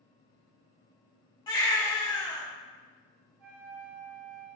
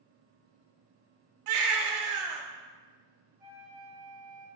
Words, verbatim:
(no speech)